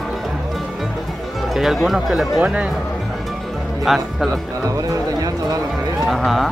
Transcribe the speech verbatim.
Porque hay algunos que le ponen hasta los... A la hora de ordeñar no va a lo que viene. Ajá.